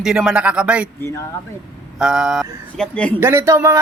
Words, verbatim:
Hindi naman nakakabait. Hindi nakakabait. Uh, Sikat din. Ganito mga